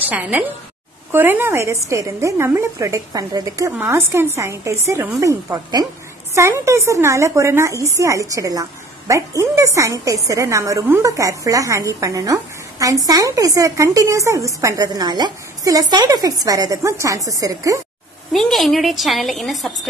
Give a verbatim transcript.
Channel. Corona வைரஸ்ல இருந்து நம்மள protect பண்றதுக்கு மாஸ்க் அண்ட் சானிடைசர் ரொம்ப இம்பார்ட்டன்ட். சானிடைசர்னால கொரோனா ஈஸியா அழிச்சிடலாம். பட் இந்த சானிடைசரை நாம ரொம்ப கேர்ஃபுல்லா ஹேண்டில் பண்ணணும். அண்ட் சானிடைசர் கண்டினியூஸா யூஸ் பண்றதுனால சில சைடு எஃபெக்ட்ஸ் வரதுக்கும் சான்சஸ் இருக்கு. நீங்க என்னுடைய சேனலை இன்னும் சப்ஸ்கிரைப்